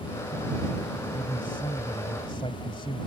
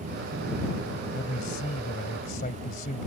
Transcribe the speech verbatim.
Let's see, let's see.